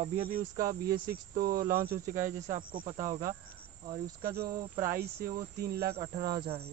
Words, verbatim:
अभी अभी उसका बी एस सिक्स तो लॉन्च हो चुका है जैसे आपको पता होगा, और उसका जो प्राइस है वो तीन लाख अठारह हज़ार है।